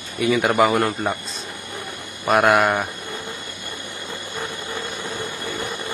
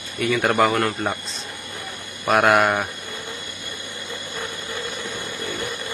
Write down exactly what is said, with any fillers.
Yun yung trabaho ng flux. Para